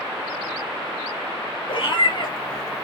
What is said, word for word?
(no speech)